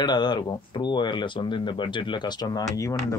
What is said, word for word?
தான் இருக்கும். True wireless வந்து இந்த பட்ஜெட்டில் கஷ்டம் தான். ஈவன் இந்த